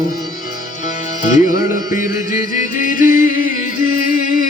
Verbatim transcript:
નિહળ પીર જી જી જી જી